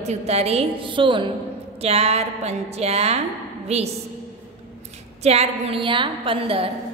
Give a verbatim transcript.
उतारी शून्य चार पंचा वीस चार गुणिया पंदर